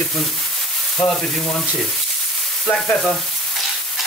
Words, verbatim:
different herb if you want it. Black pepper.